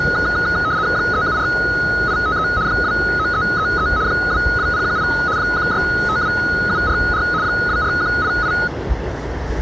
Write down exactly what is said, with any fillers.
(no speech)